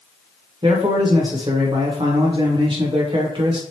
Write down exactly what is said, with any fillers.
Therefore, it is necessary, by a final examination of their characteristics,